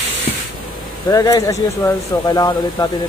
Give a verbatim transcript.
So yeah guys, as usual, so kailangan ulit natin